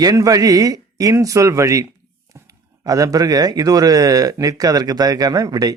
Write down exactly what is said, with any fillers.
என் வழி இன்சொல் வழி. அதன் பிறகு இது ஒரு நிற்க அதற்கு தகுதியான விடை.